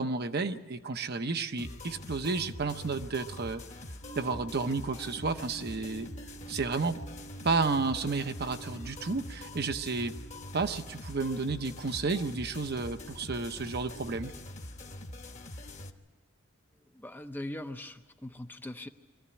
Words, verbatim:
mon réveil et quand je suis réveillé, je suis explosé. J'ai pas l'impression d'être, euh, d'avoir dormi quoi que ce soit. Enfin, c'est, c'est vraiment pas un sommeil réparateur du tout. Et je sais pas si tu pouvais me donner des conseils ou des choses euh, pour ce, ce genre de problème. Bah, d'ailleurs, je comprends tout à fait